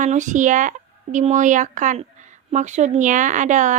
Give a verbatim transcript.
manusia dimuliakan. Maksudnya adalah